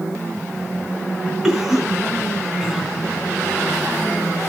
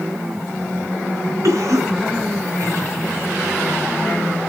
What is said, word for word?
(no speech)